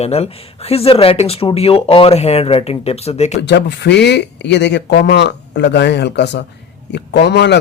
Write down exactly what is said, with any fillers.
Channel Khizar writing studio और hand writing tips. देखें जब फे ये देखें कॉमा लगाएं, हल्का सा ये कॉमा